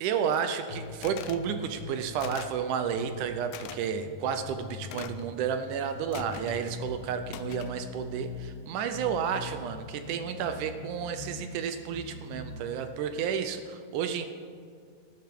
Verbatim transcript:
Eu acho que foi público, tipo, eles falaram, foi uma lei, tá ligado? Porque quase todo o Bitcoin do mundo era minerado lá. E aí eles colocaram que não ia mais poder. Mas eu acho, mano, que tem muito a ver com esses interesses políticos mesmo, tá ligado? Porque é isso. Hoje